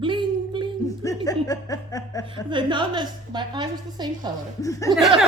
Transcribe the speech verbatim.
Bling, bling, bling. No, my eyes are the same color.